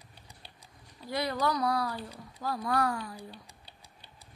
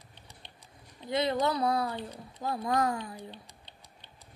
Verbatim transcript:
Я її ламаю, ламаю.